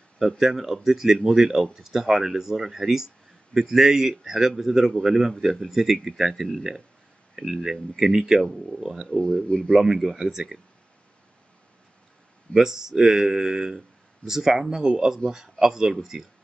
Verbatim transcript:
فبتعمل ابديت للموديل او بتفتحه على الاصدار الحديث، بتلاقي حاجات بتضرب، وغالبا بتبقى في الفيتنج بتاعت الميكانيكا والبلامنج وحاجات زي كده. بس بصفة عامة هو اصبح افضل بكتير.